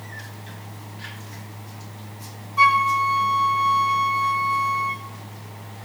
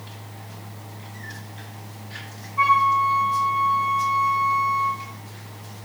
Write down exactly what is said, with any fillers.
(no speech)